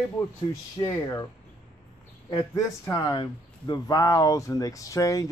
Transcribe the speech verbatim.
able to share at this time the vows and exchange